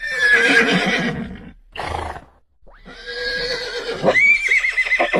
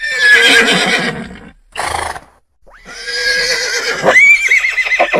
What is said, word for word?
(no speech)